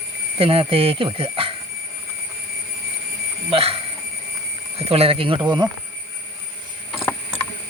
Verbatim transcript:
ഇതിനകത്തേക്ക് വെക്കുക. തുളയിലൊക്കെ ഇങ്ങോട്ട് പോകുന്നു.